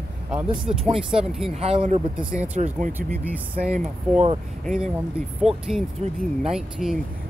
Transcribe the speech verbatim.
Um, this is a twenty seventeen Highlander, but this answer is going to be the same for anything from the fourteen through the nineteen